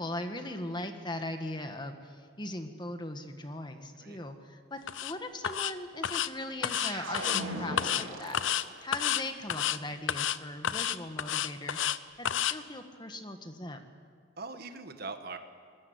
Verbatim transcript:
Well, I really like that idea of using photos or drawings Right. too. But what if someone isn't really into arts and crafts like that? How do they come up with ideas for visual motivators that still feel personal to them? Oh, even without art.